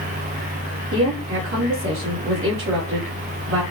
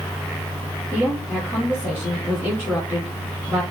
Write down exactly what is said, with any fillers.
Here, our conversation was interrupted by